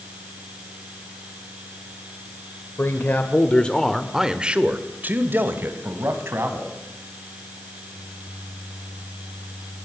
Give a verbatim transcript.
Spring cap holders are, I am sure, too delicate for rough travel.